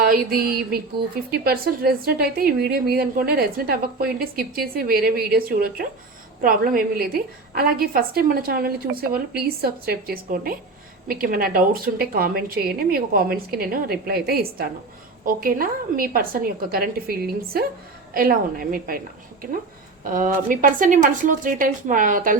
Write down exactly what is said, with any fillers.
ఇది మీకు fifty percent resident అయితే ఈ వీడియో మీద అనుకోండి, రెసిడెంట్ అవ్వకపోయింటే స్కిప్ చేసి వేరే వీడియోస్ చూడొచ్చు, ప్రాబ్లం ఏమీ లేదు. అలాగే ఫస్ట్ టైం మన ఛానల్ని చూసేవాళ్ళు ప్లీజ్ సబ్స్క్రైబ్ చేసుకోండి. మీకు ఏమైనా డౌట్స్ ఉంటే కామెంట్ చేయండి, మీకు కామెంట్స్కి నేను రిప్లై అయితే ఇస్తాను. ఓకేనా? మీ పర్సన్ యొక్క కరెంట్ ఫీలింగ్స్ ఎలా ఉన్నాయి మీ పైన? ఓకేనా? మీ పర్సన్ని మనసులో త్రీ టైమ్స్ తలుచు